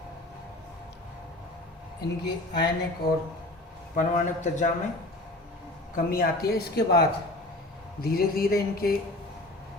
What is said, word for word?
इनकी आयनिक और परमाणु ऊर्जा में कमी आती है। इसके बाद धीरे धीरे इनके